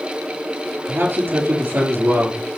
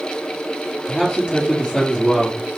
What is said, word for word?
Perhaps it's meant to descend as well.